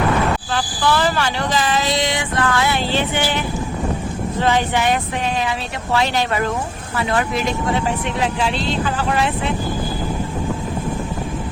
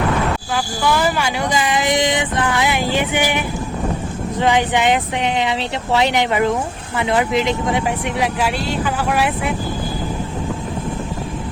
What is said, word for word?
পাপাৰ মানুহ গাইজ অহাই আহি আছে, যোৱাই যাই আছে। আমি এতিয়া পোৱাই নাই বাৰু, মানুহৰ ভিৰ দেখিবলৈ পাইছে। এইবিলাক গাড়ী খাৰা কৰা আছে।